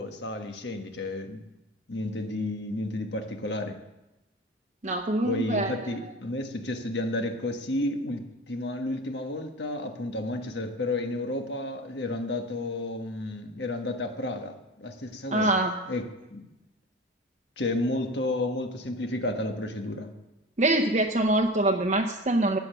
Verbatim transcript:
sali, scendi, cioè niente di, niente di particolare. No, Poi comunque, infatti a me è successo di andare così ultima- l'ultima volta appunto a Manchester, però in Europa ero andato, mh, ero andato a Praga, la stessa cosa. ah, E cioè molto, molto semplificata la procedura. vedi, ti piace molto, vabbè, Manchester non